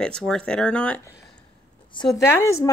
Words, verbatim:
it's worth it or not. So that is my